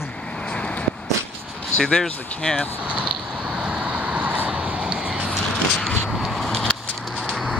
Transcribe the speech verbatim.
See, there's the camp.